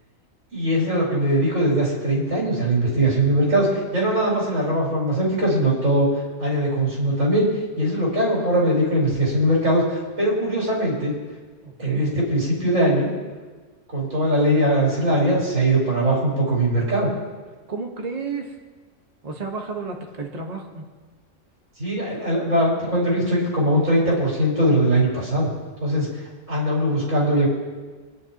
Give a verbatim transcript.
Y es a lo que me dedico desde hace treinta años, a la investigación de mercados. Ya no nada más en la rama farmacéutica, sino todo área de consumo también. Y eso es lo que hago. Ahora me dedico a la investigación de mercados. Pero curiosamente, en este principio de año, con toda la ley arancelaria, se ha ido para abajo un poco mi mercado. ¿Cómo crees? O sea, ha bajado la, el trabajo. Sí, cuando he visto como un treinta por ciento de lo del año pasado. Entonces, anda uno buscando